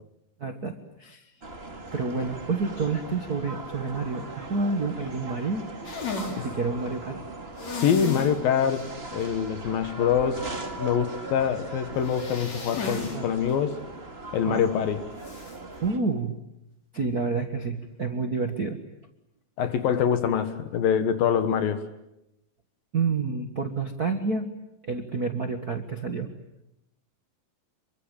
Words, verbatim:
la verdad. Pero bueno, oye, tú hablaste sobre, sobre Mario. ¿Has jugado algún, algún Mario? Ni siquiera un Mario Kart. Sí, Mario Kart, el Smash Bros. Me gusta, ¿sabes cuál me gusta mucho jugar con, con amigos? El Mario Party. Uh, sí, la verdad es que sí, es muy divertido. ¿A ti cuál te gusta más de, de todos los Marios? Mm, por nostalgia, el primer Mario Kart que salió.